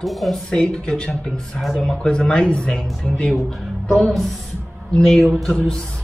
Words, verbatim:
O conceito que eu tinha pensado é uma coisa mais zen, entendeu? Tons neutros,